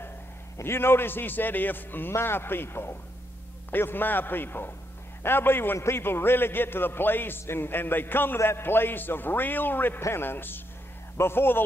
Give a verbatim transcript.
And you notice he said, if my people, if my people. Now, I believe when people really get to the place and, and they come to that place of real repentance before the